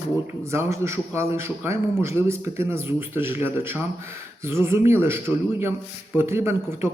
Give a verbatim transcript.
роботу, завжди шукали і шукаємо можливість піти на зустріч глядачам. Зрозуміли, що людям потрібен ковток